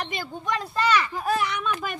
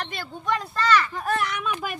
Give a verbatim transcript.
આ બે ગુબણ સા આમાં ભાઈ